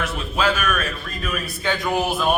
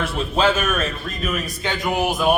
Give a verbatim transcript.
with weather and redoing schedules and all